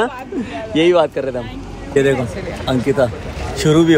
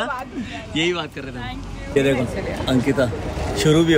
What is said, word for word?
यही बात कर रहे थे हम। ये देखो अंकिता शुरू भी